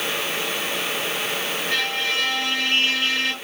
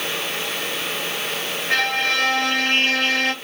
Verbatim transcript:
(no speech)